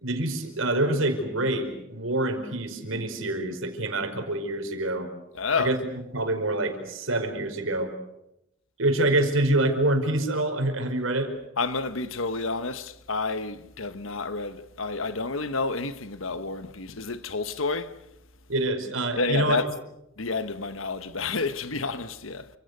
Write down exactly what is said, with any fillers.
Did you see, uh, there was a great War and Peace miniseries that came out a couple of years ago. I Oh. guess probably more like seven years ago. Which I guess, did you like War and Peace at all? Have you read it? I'm gonna be totally honest. I have not read. I, I don't really know anything about War and Peace. Is it Tolstoy? It is. Uh, Yeah, you know, that's the end of my knowledge about it. To be honest, yeah.